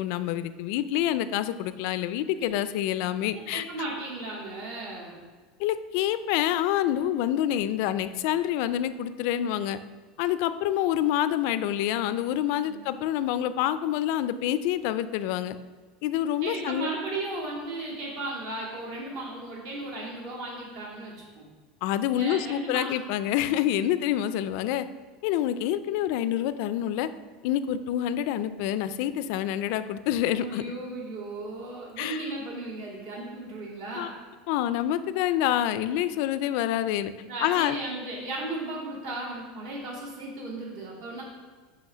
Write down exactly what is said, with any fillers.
நம்ம இதுக்கு வீட்லயே அந்த காசு குடுக்கலாம். இல்ல வீட்டுக்கு ஏதாவது செய்யலாமே. கேட்க மாட்டீங்களாங்க? இல்ல கேட்பேன். ஆ இதோ வந்தோனே இந்த நெக்ஸ்ட் சேலரி வந்தோனே குடுத்துறேன்னுவாங்க. அதுக்கப்புறமா ஒரு மாதம் ஆயிடும் இல்லையா? அந்த ஒரு மாதத்துக்கு அப்புறம் நம்ம அவங்கள பார்க்கும்போதெல்லாம் அந்த பேச்சையே தவிர்த்துடுவாங்க. இது ரொம்ப சரி, இப்ப சங்கடம். மறுபடியும் வந்து கேட்பாங்களா? இப்போ ஒரு ரெண்டு மா உங்கள்ட்டேருந்து ஒரு ரூ. ஐநூறு வாங்கியிருக்காங்கன்னு வச்சுப்போம். அது இந்த உன்னும் ரெண்டு சூப்பரா மாசம் கேட்பாங்க. என்ன தெரியுமா சொல்லுவாங்க? "ஏய் நான் உனக்கு ஏற்கனவே ஒரு ரூ. ஐநூறு தரணும்ல. இன்னைக்கு ஒரு இருநூறு அனுப்பு. நான் சேர்த்து ஏழு குடுத்துடுறேன்னுவாங்க." ஐய்யய்யோ! நீங்க என்ன பண்ணுவீங்க அதுக்கு? அனுப்பி விட்டுருவீங்களா? ஆமா. நமக்கு தான் இந்த ஆ இல்லை சொல்றதே வராதே. ஆ ஆனா சரி, அந்த ரூ. இருநூறு குடுத்தா நமக்கு பழைய காசும் சேர்த்து வந்துருது. அப்பன்னா